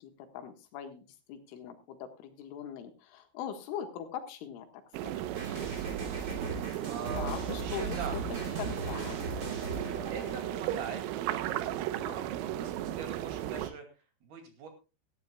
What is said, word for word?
какие-то там свои действительно под определенный, ну, свой круг общения, так сказать. А, Так, что слушай, да, происходит тогда? это, ну да, это, в смысле, оно может даже быть вот